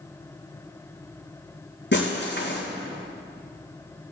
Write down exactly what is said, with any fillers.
(no speech)